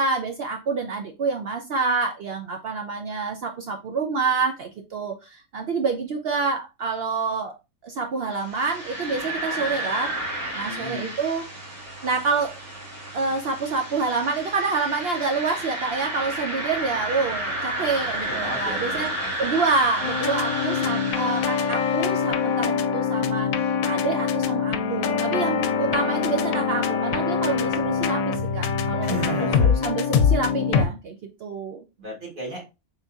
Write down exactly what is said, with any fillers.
biasanya aku dan adikku yang masak, yang apa namanya, sapu-sapu rumah, kayak gitu. Nanti dibagi juga, kalau sapu halaman itu biasanya kita sore kan. Nah, sore itu nah kalau, eee, sapu-sapu halaman itu kan halamannya agak luas ya, Kak, ya, kalau sendirian ya, wow, capek gitu ya. Nah, biasanya berdua, berdua aku sama kakakku sama entah itu sama adik atau sama aku. Tapi yang utama itu biasanya kakak aku, karena dia kalau bersih-bersih rapi sih, Kak. Kalau bersih sambil bersih-bersih rapi dia, kayak gitu. Berarti kayaknya